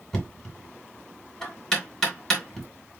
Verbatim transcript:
(no speech)